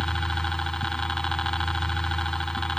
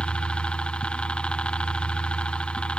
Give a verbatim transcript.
(no speech)